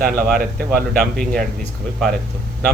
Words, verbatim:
దాంట్లో వారెత్తే వాళ్ళు డంపింగ్ యార్డ్కి తీసుకుపోయి పారెత్తారు.